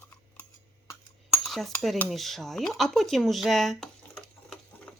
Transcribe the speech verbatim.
Зараз перемішаю, а потім уже